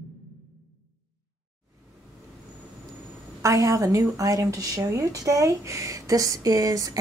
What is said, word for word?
I have a new item to show you today. This is